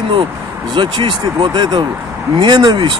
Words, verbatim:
зачистит вот эту ненависть